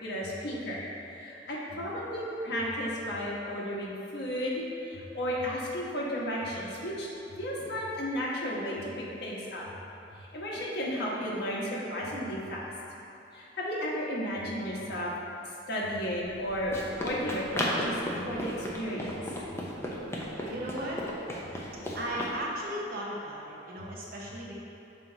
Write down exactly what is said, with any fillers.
with a speaker, I'd probably practice by ordering food or asking for directions, which feels like a natural way to pick things up. Immersion can help you learn surprisingly fast. Have you ever imagined yourself studying or working abroad just for the experience? You know what? I actually thought about it, you know, especially with